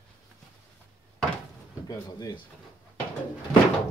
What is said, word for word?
It goes like this.